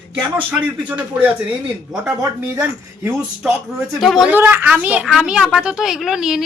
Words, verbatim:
কেন শাড়ির পিছনে পড়ে আছেন? এই নিন, ভটাভট নিয়ে যান, হিউজ স্টক রয়েছে। তো বন্ধুরা আমি আমি আপাতত এগুলো নিয়ে